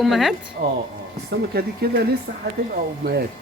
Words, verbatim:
امهات؟ اه اه السمكه دي كده لسه هتبقى امهات.